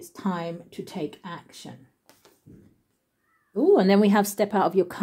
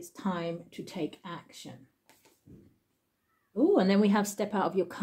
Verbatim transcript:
It's time to take action. Oh, and then we have step out of your